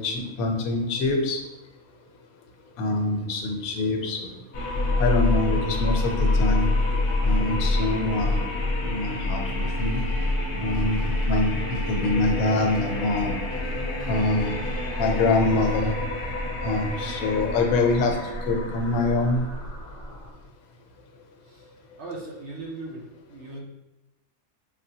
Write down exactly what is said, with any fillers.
Plantain chips, um, so chips. I don't know because most of the time, um, someone in my house with me, um, my it could be my dad, my mom, um, my grandmother. Um, so I barely have to cook on my own. Oh, so you live with you